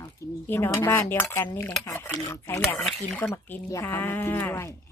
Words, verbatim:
พี่น้องบ้านเดียวกันนี่แหละค่ะใครอยากมากินก็มากินค่ะ